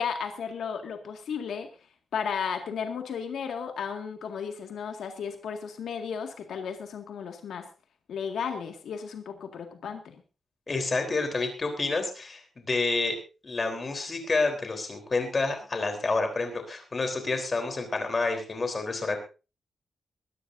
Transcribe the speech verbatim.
hacer lo, lo posible para tener mucho dinero, aún como dices, ¿no? O sea, si es por esos medios que tal vez no son como los más legales y eso es un poco preocupante. Exacto, y ahora también, ¿qué opinas de la música de los cincuenta a las de ahora? Por ejemplo, uno de estos días estábamos en Panamá y fuimos a un restaurante